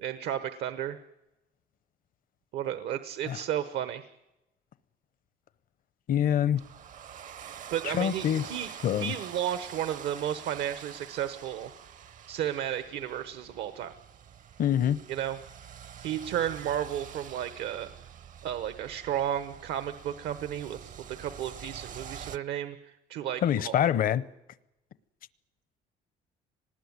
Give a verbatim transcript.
in Tropic Thunder. What a, it's it's so funny. Yeah. But I mean, he, he he launched one of the most financially successful cinematic universes of all time. Mm-hmm. You know, he turned Marvel from like a, a like a strong comic book company with, with a couple of decent movies to their name to like. I mean, Spider-Man.